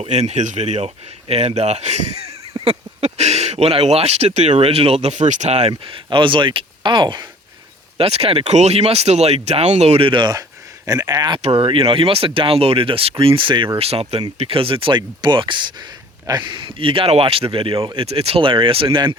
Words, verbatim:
in his video. And uh, when I watched it the original the first time, I was like, oh, that's kind of cool. He must have like downloaded a an app, or you know, he must have downloaded a screensaver or something, because it's like books. I, you got to watch the video. It's it's hilarious. And then